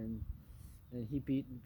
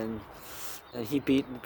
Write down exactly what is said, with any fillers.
and, and he beat